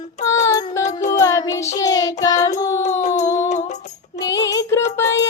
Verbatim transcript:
ఆత్మకు అభిషేకము నీ కృపయ